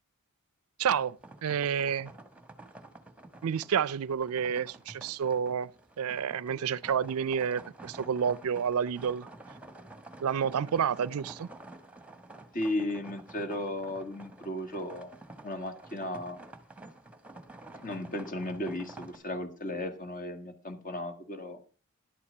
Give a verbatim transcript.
Ciao, eh, mi dispiace di quello che è successo eh, mentre cercava di venire per questo colloquio alla Lidl. L'hanno tamponata, giusto? Sì, mentre ero ad un incrocio, una macchina, non penso non mi abbia visto, forse era col telefono e mi ha tamponato, però